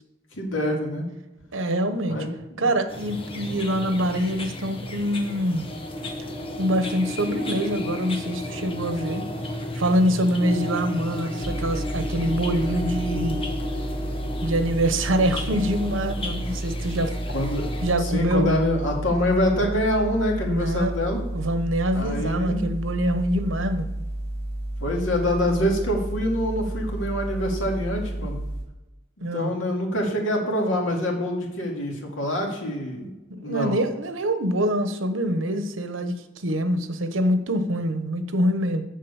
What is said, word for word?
Que deve, né? É, realmente. Mas... Cara, e, e lá na Bahia eles estão com, com bastante sobremesa agora, não sei se tu chegou a ver. Falando em sobremesa de lá, mano, aquelas, aquele bolinho de, de aniversário é ruim demais, mano. Não sei se tu já, quando, já sim, comeu. Quando a, a tua mãe vai até ganhar um, né? Que é aniversário dela. Vamos nem avisar, mano, aquele bolinho é ruim demais, mano. Pois é, das vezes que eu fui, eu não, não fui com nenhum aniversariante, mano. Então não. Eu nunca cheguei a provar, mas é bolo de quê? De chocolate? Não, não é nem, não é nem um bolo, é uma sobremesa, sei lá de que que é, mas só sei que é muito ruim, muito ruim mesmo.